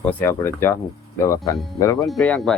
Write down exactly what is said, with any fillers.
પછી આપણે જાઉં દવાખાને. બરાબર પ્રિયાંકભાઈ?